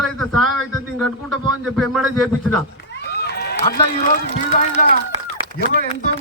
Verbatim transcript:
అయితే సాయం అయితే నేను కట్టుకుంటా పో అని చెప్పి ఎమ్మడే చేపించిన. అట్లా ఈరోజు మీ దాంట్లో ఎవరు ఎంతో